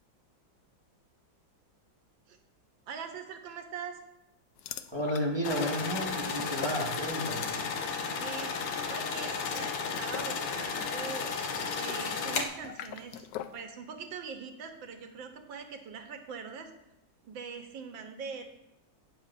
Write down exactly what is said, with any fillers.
Hola César, ¿cómo estás? Hola, Yamira, buenas noches, ¿cómo te va? Cuéntame. Canciones pues un poquito viejitas, pero yo creo que puede que tú las recuerdes, de Sin Bandera,